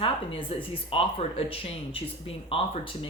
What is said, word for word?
happening is that he's offered a change. He's being offered to make